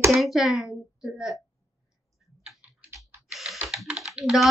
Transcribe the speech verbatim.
Second and the